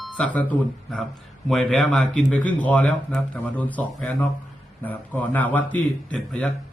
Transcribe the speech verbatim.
ศักดิ์สตูลนะครับมวยแพ้มากินไปครึ่งคอแล้วนะครับแต่ว่าโดนศอกแพ้น็อกนะครับก็หน้าวัดที่เด่นพยัคฆ์